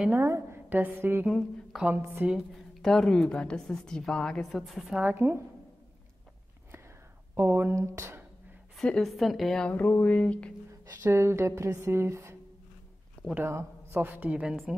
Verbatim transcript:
deswegen kommt sie darüber. Das ist die Waage sozusagen. Und sie ist dann eher ruhig, still, depressiv oder softy, wenn es ein